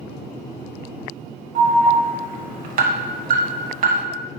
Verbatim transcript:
(no speech)